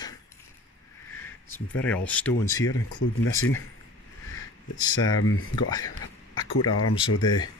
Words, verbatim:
Some very old stones here, including this one. It's um, got a, a coat of arms, so the